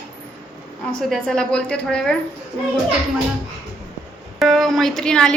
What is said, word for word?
असं द्या, चला बोलते थोड्या वेळ, मग बोलते तुम्हाला. मैत्रीण आली